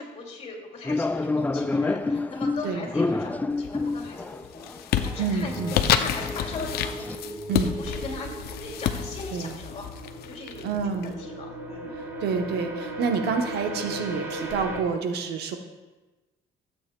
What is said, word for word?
不去不太熟悉，那么跟孩子有这种情况，不跟孩子只看这个上的题，嗯，不去跟他讲他心里想什么，就这个问题了。对对，那你刚才其实也提到过，就是说。